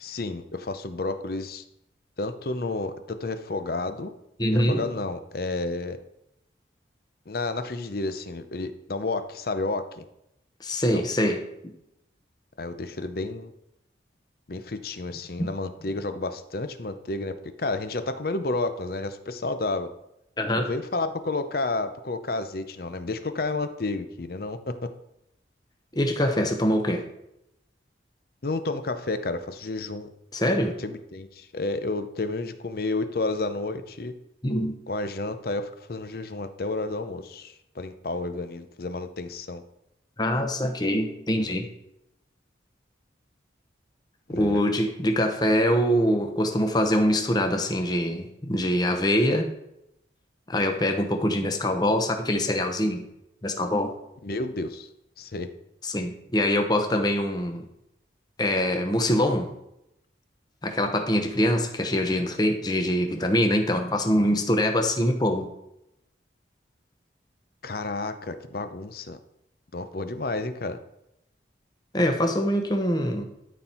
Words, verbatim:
Sim, eu faço brócolis tanto no, tanto refogado, refogado Uhum. não, é na, na frigideira assim, ele, na wok, sabe, wok? Sei, sei. Aí eu deixo ele bem, bem fritinho assim, na manteiga, eu jogo bastante manteiga, né? Porque, cara, a gente já tá comendo brócolis, né? Já é super saudável. Não vem Aham. me falar pra colocar, pra colocar azeite, não, né? Deixa eu colocar a manteiga aqui, né? Não, E de café, você tomou o quê? não tomo café, cara, eu faço jejum Sério? intermitente. É, eu termino de comer oito horas da noite. Hum. Com a janta, aí eu fico fazendo jejum até o horário do almoço, para limpar o organismo, fazer manutenção. Ah, saquei. Entendi. O É. de, de café eu costumo fazer um misturado assim de, de aveia. Aí eu pego um pouco de Nescau Ball, sabe aquele cerealzinho? Nescau Ball? Meu Deus, sei. Sim. E aí eu boto também um é, Mucilon, aquela papinha de criança que é cheia de, nutri- de, de vitamina. Então, eu faço um mistureba assim e pô. Caraca, que bagunça. Dá uma porra demais, hein, cara. É, eu faço meio que um.